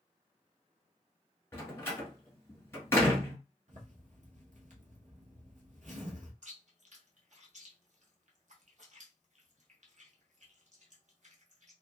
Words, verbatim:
(no speech)